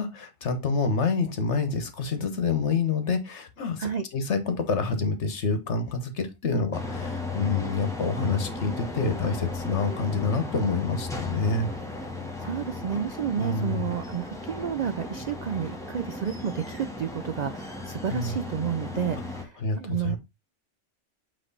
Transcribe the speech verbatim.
ちゃんともう毎日毎日少しずつでもいいので、まあ、そのはい。小さいことから始めて習慣化づけるっていうのが、うん、やっぱお話聞いてて大切な感じだなって思いましたね。そうですね。むしろね、そうん。の、あの、コントローラーがいっしゅうかんにいっかいでそれでもできるっていうことが素晴らしいうん。と思うので、あ、ありがとうあのございます。